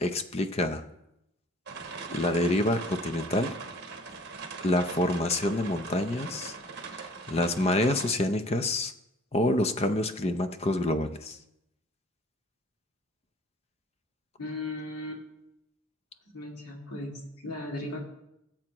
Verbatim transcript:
explica la deriva continental, la formación de montañas, las mareas oceánicas o los cambios climáticos globales. Mm, pues la deriva